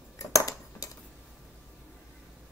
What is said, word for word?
(no speech)